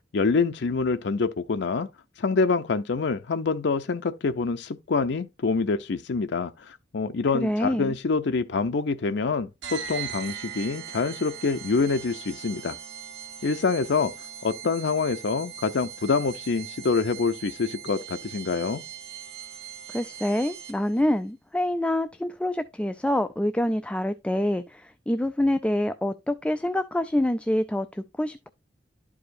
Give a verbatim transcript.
열린 질문을 던져보거나 상대방 관점을 한 번 더 생각해 보는 습관이 도움이 될 수 있습니다. 어, 이런 작은 그래. 시도들이 반복이 되면 소통 방식이 자연스럽게 유연해질 수 있습니다. 일상에서 어떤 상황에서 가장 부담 없이 시도를 해볼 수 있으실 것 같으신가요? 글쎄, 나는 회의나 팀 프로젝트에서 의견이 다를 때 이 부분에 대해 어떻게 생각하시는지 더 듣고 싶어.